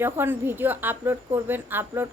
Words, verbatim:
যখন video upload করবেন upload